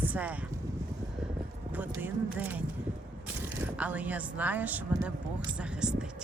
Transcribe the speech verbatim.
це в один день. Але я знаю, що мене Бог захистить.